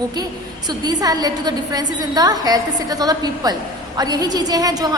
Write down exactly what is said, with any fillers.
Okay, so these are led to the differences in the health status of the people. और यही चीजें हैं जो